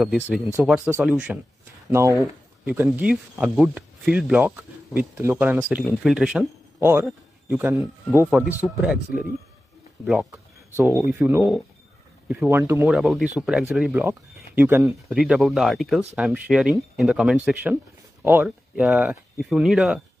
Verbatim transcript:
of this region. So what's the solution? Now you can give a good field block with local anesthetic infiltration, or you can go for the supraaxillary block. So if you know, if you want to more about the supraaxillary block, you can read about the articles I am sharing in the comment section, or uh, if you need a